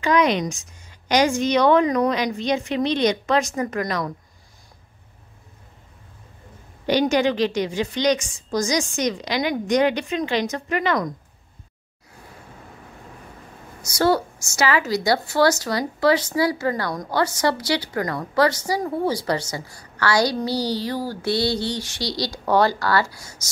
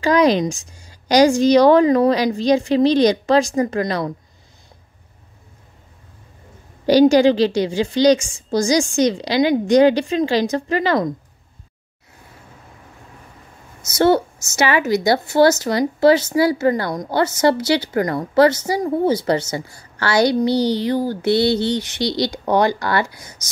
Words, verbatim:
kinds. As we all know and we are familiar, personal pronoun. Interrogative, reflex, possessive, and there are different kinds of pronoun. So start with the first one, personal pronoun or subject pronoun. Person, who is person? I, me, you, they, he, she, it, all are